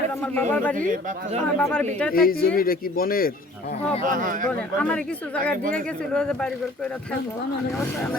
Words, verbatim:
আমার বাবার বাড়ি, আমার বাবার ভিতরে থাকি। এই জমিটা কি বনের? হ্যাঁ বনের, বনের। আমার কিছু জায়গা দিয়ে গেছিল যে বাড়ি ঘর কইরা থাকবো। আমি